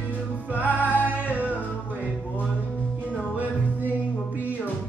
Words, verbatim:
You'll fly away, boy. You know everything will be okay.